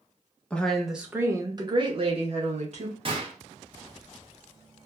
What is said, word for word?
Behind the screen, the great lady had only two